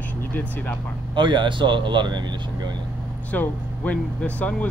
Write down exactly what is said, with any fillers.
You did see that part. Oh yeah, I saw a lot of ammunition going in. So when the sun was